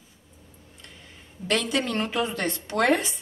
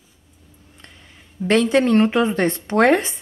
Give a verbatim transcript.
veinte minutos después